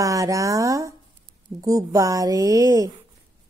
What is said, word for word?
गुब्बारा, गुब्बारे।